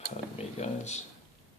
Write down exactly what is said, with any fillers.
Pardon me, guys.